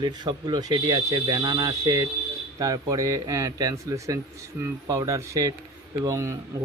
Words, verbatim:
সবগুলো শেডই আছে, banana shade, তারপরে ট্রান্সলুসেন্ট পাউডার শেড এবং